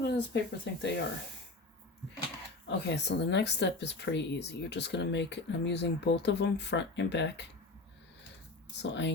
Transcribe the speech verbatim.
What does this paper think they are? Okay, so the next step is pretty easy. You're just going to make, I'm using both of them front and back. So I